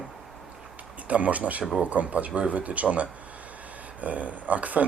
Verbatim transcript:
I tam można się było kąpać. Były wytyczone akweny.